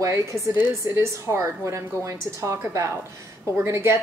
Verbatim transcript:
way, because it is, it is hard what I'm going to talk about, but we're going to get